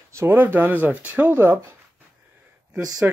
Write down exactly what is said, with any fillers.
So what I've done is I've tilled up this section